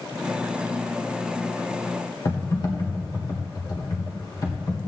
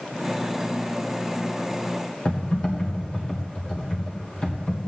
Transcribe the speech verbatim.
(no speech)